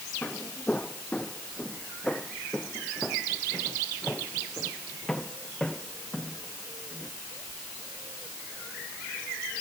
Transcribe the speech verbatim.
(no speech)